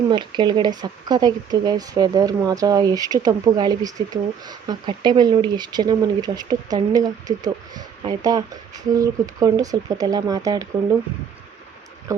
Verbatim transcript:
ಮರ ಕೆಳಗಡೆ ಸಕ್ಕತ್ತಾಗಿತ್ತು guys. Weather ಮಾತ್ರ ಎಷ್ಟು ತಂಪು ಗಾಳಿ ಬೀಸ್ತಿತ್ತು. ಆ ಕಟ್ಟೆ ಮೇಲೆ ನೋಡಿ ಎಷ್ಟು ಜನ ಮನಗಿದ್ರು, ಅಷ್ಟು ತಣ್ಣಗಾಗ್ತಿತ್ತು ಆಯಿತಾ. ಫುಲ್ ಕುತ್ಕೊಂಡು ಸ್ವಲ್ಪ ಹೊತ್ತೆಲ್ಲ ಮಾತಾಡಿಕೊಂಡು